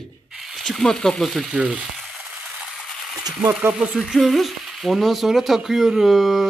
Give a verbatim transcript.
Küçük matkapla söküyoruz. Küçük matkapla söküyoruz. Ondan sonra takıyoruz.